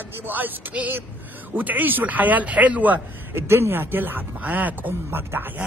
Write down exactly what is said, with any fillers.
تجيبوا ايس كريم وتعيشوا الحياه الحلوه. الدنيا هتلعب معاك امك ده عيال.